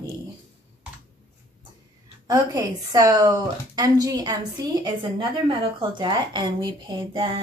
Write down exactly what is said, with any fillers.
Okay, so M G M C is another medical debt, and we paid them